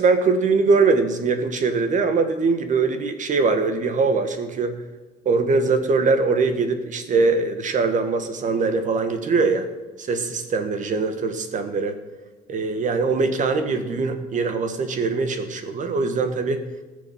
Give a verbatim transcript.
Ben kır düğünü görmedim bizim yakın çevrede ama dediğim gibi öyle bir şey var, öyle bir hava var. Çünkü organizatörler oraya gelip işte dışarıdan masa sandalye falan getiriyor ya, ses sistemleri, jeneratör sistemleri. Ee, yani o mekanı bir düğün yeri havasına çevirmeye çalışıyorlar. O yüzden tabii